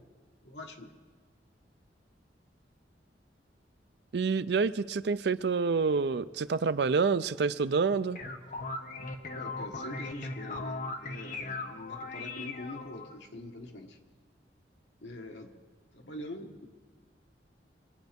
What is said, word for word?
Ótimo. E, e aí, o que que você tem feito? Você está trabalhando? Você está estudando? Cara, cara, sempre a gente corre, é, não dá para parar que nem com um com o outro, infelizmente. É, trabalhando,